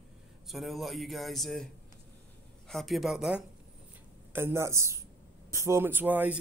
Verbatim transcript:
So I know a lot of you guys are happy about that. And that's performance-wise.